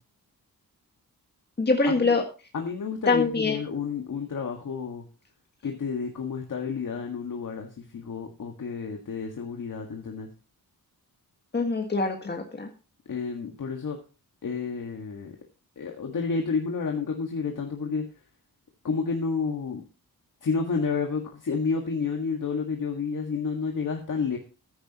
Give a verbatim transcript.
Yo, por A mí, ejemplo, a mí me gustaría tener también, un, un trabajo que te dé como estabilidad en un lugar así fijo o que te dé seguridad, ¿entendés? ujú, claro, claro, claro. Em, por eso, eh, eh, hotelería y turismo, la verdad, nunca consideré tanto porque como que no, sin ofender, pero si- en mi opinión y en todo lo que yo vi, así no, no llegas tan lejos.